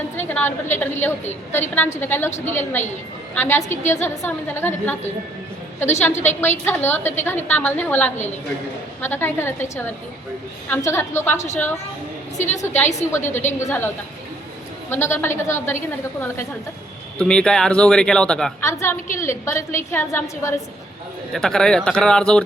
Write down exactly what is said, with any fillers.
नाही का नावाने पण लेटर दिले होते, तरी पण आमच्या काही लक्ष दिलेलं नाही आहे. आम्ही आज किती दिवस झालं, सहा महिन्याला घाणीत राहतोय. त्या दिवशी आमच्या एक मैत झालं तर ते घाणीत आम्हाला न्यावं लागलेले. मग आता काय करायचं त्याच्यावरती? आमच्या घरात लोक अक्षरशः सिरियस होते, आय सी यूमध्ये होते, डेंग्यू झाला होता. मग नगरपालिका जबाबदारी घेणार का कोणाला काय झालं तर? तुम्ही काय अर्ज वगैरे केला होता का? अर्ज आम्ही केलेले, बरेच लेखी अर्ज आमचे बरेच तक्रार तक्रार अर्जावर